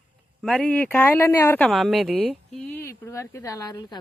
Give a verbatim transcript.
మరి ఈ కాయలన్నీ ఎవరికమ్మా అమ్మేది? ఇప్పుడు వరకు దళారులు